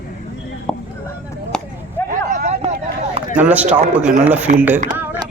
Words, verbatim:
நல்ல ஸ்டாப்புங்க, நல்ல ஃபீல்டு.